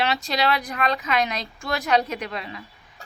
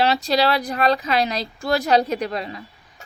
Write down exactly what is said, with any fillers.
আমার ছেলে আবার ঝাল খায় না, একটুও ঝাল খেতে পারে না।